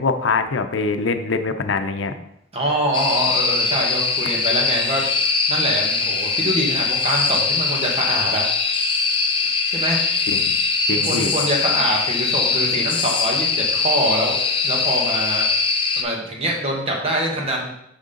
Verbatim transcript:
พวกพาร์ทที่แบบไปเล่นเล่นเว็บพนันอะไรเงี้ยอ๋ออ๋อเออใช่ก็คุยกันไปแล้วไงก็นั่นแหละโหคิดดูดีนะวงการส่งที่มันควรจะสะอาดแบบใช่ไหมจริงจริงควรควรจะสะอาดคือส่งคือสี่ทั้งสองร้อยยี่สิบเจ็ดข้อแล้วแล้วพอมามาอย่างเงี้ยโดนจับได้เรื่องพนัน